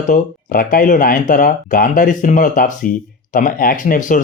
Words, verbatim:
తో రకాయిలో నయనతార, గాంధారి సినిమాలో తాప్సీ తమ యాక్షన్ ఎపిసోడ్స్